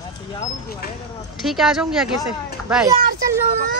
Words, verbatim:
ठीक है, आ जाऊंगी आगे से। बाय।